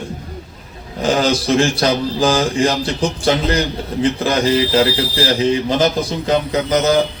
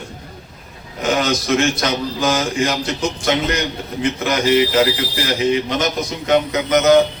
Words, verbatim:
सुरेश छाबला हे आमचे खूप चांगले मित्र आहे, कार्यकर्ते आहे, मनापासून काम करणारा